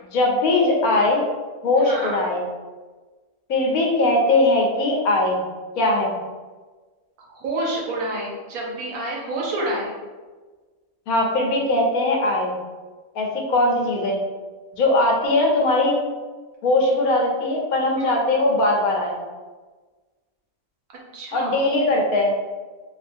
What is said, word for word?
जब भी आए होश उड़ाए, फिर भी कहते हैं कि आए। क्या है? होश उड़ाए, जब भी आए होश उड़ाए। हाँ, फिर भी कहते हैं आए। ऐसी कौन सी चीज है जो आती है ना, तुम्हारी होश भी उड़ा देती है, पर हम हम्म, चाहते हैं वो बार बार आए, और अच्छा। डेली करते हैं।